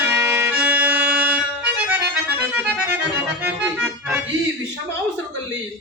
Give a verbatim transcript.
ಈ ವಿಷಮಾವಸರದಲ್ಲಿ